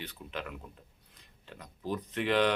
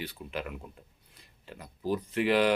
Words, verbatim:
తీసుకుంటారనుకుంటా. అంటే నాకు పూర్తిగా